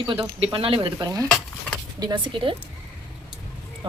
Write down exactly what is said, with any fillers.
இப்போ இப்படி பண்ணாலே வருது பாருங்க. இப்படி நசுக்கிட்டு